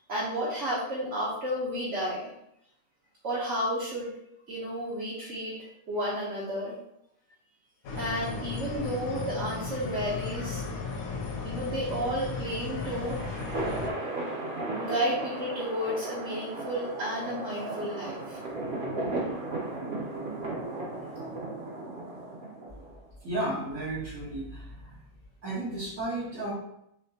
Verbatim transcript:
and what happened after we die, or how should you know we treat one another. And even though the answer varies, you know they all claim to guide people towards a meaningful and a mindful life. Yeah, very truly. I think despite uh,